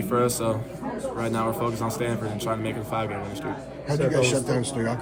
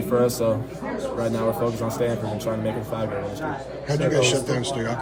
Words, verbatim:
for us. So right now we're focused on Stanford and trying to make it a five-game winning streak. How did you guys shut down Sting?